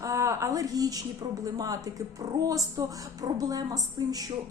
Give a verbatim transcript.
алергічні проблематики, просто проблема з тим, що